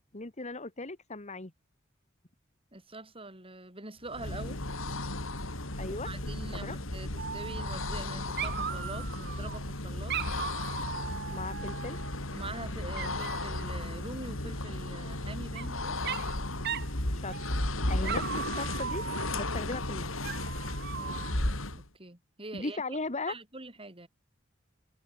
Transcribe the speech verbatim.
اللي انت اللي انا قلت لك سمعيه. الصلصة اللي بنسلقها الأول، ايوه وبعدين لما بهرة تستوي نوديها نحطها في الخلاط، نضربها في الخلاط مع فلفل. معاها ف- فلفل رومي وفلفل حامي باين عليه. شطه. اهي نفس الشطه دي بستخدمها في المحشي. اه اوكي، هي ضيفي يعني عليها بقى. كل كل حاجة.